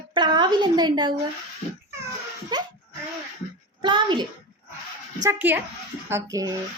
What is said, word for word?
പ്ലാവിൽ എന്താ ഉണ്ടാവുക? പ്ലാവില് ചക്കയാ? ഓക്കേ.